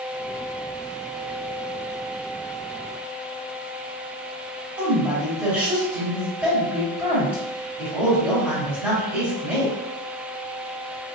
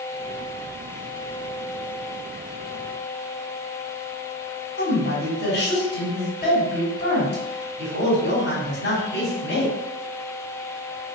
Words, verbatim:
Somebody just shoot him, his third degree burnt. If old Johann has not faced May.